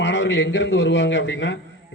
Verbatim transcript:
மாணவர்கள் எங்கிருந்து வருவாங்க அப்படின்னா